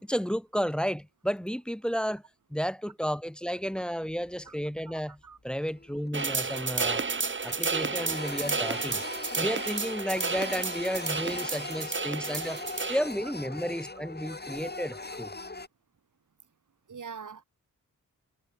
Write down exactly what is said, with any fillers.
It's a group call, right? But we people are there to talk. It's like an uh, we are just created a private room in uh, some uh, application. We are talking. We are thinking like that, and we are doing such much things, and uh, we have many memories, and we created too. Yeah,